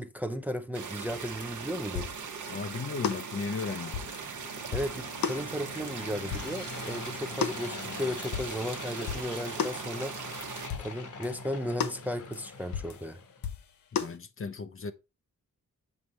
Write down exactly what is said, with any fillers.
bir kadın tarafından icat edildiğini biliyor muydun? Ya bilmiyorum bak bunu yeni öğrendim. Evet bir kadın tarafından icat ediliyor. Evde çok fazla boşluk tutuyor ve çok fazla zaman kaybettiğini öğrendikten sonra kadın resmen mühendislik harikası çıkarmış ortaya. Ya cidden çok güzel